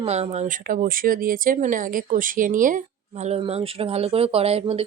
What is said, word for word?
মা মাংসটা বসিয়েও দিয়েছে, মানে আগে কষিয়ে নিয়ে ভালো মাংসটা ভালো করে কড়াইয়ের মধ্যে